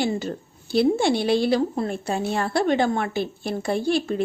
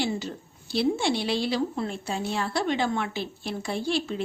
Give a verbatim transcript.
என்று. எந்த நிலையிலும் உன்னை தனியாக விடமாட்டேன். என் கையை பிடி